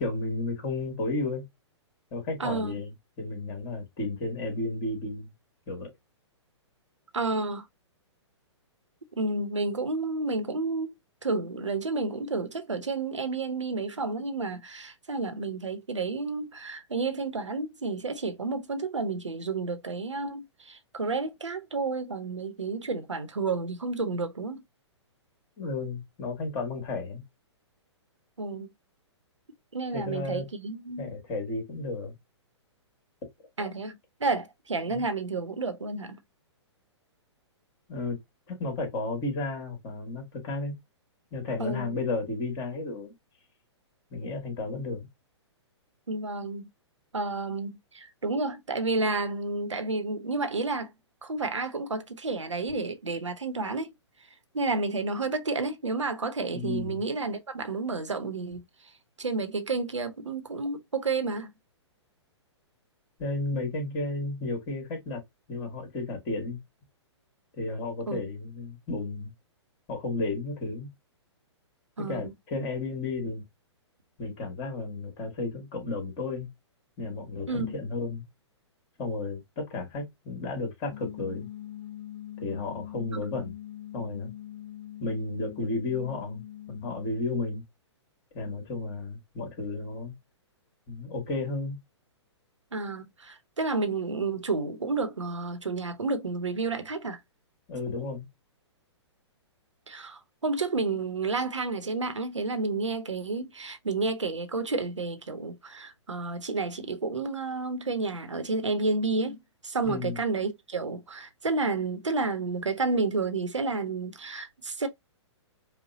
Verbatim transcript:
kiểu mình mình không tối ưu ấy, nếu khách hỏi Ờ, gì thì mình nhắn là tìm trên Airbnb đi, kiểu vậy. ờ, ừ, mình cũng mình cũng thử lần trước mình cũng thử check ở trên Airbnb mấy phòng đó, nhưng mà sao nhỉ, mình thấy cái đấy hình như thanh toán thì sẽ chỉ có một phương thức là mình chỉ dùng được cái um, credit card thôi, còn mấy cái chuyển khoản thường thì không dùng được đúng không? Ừ, nó thanh toán bằng thẻ ấy. Ừ. Nên Thực là mình ra thấy cái thẻ thẻ gì cũng được. à thế à, tức là thẻ ngân hàng bình thường cũng được luôn hả? Ừ, chắc nó phải có Visa hoặc là Mastercard ấy. Nhưng thẻ ngân Ừ. hàng bây giờ thì Visa hết rồi, mình nghĩ là thanh toán vẫn được. Vâng. Ờ, đúng rồi, tại vì là tại vì nhưng mà ý là không phải ai cũng có cái thẻ đấy để để mà thanh toán ấy. Nên là mình thấy nó hơi bất tiện ấy. Nếu mà có thể thì mình Ừ. nghĩ là nếu mà bạn muốn mở rộng thì trên mấy cái kênh kia cũng cũng ok mà. Nên mấy kênh kia nhiều khi khách đặt nhưng mà họ chưa trả tiền ấy, thì họ có Ừ. thể bùng, họ không đến các thứ. Ờ. Với cả trên Airbnb thì mình cảm giác là người ta xây dựng cộng đồng tốt ấy, nên là mọi người thân Ừ. thiện hơn. Xong rồi tất cả khách đã được xác thực rồi thì họ không vớ vẩn. Xong rồi mình được review họ, còn họ review mình, thì là nói chung là mọi thứ nó ok hơn. À, tức là mình chủ cũng được ờ, chủ nhà cũng được review lại khách à? Ừ, đúng không? Hôm trước mình lang thang ở trên mạng ấy, thế là mình nghe cái mình nghe kể cái câu chuyện về kiểu ờ, chị này chị cũng ờ, thuê nhà ở trên Airbnb ấy, xong rồi cái Ừ. căn đấy kiểu rất là, tức là một cái căn bình thường thì sẽ là